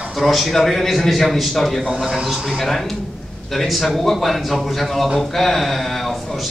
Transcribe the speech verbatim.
Però si darrere, a més a més, hi ha una història com la que ens explicaran, de ben segur que quan ens el posem a la boca